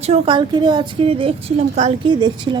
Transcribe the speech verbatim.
কালকে আজকে দেখছিলাম কালকেই দেখছিলাম